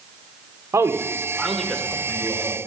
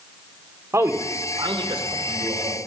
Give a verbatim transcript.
Oh yeah. I only got something to do all.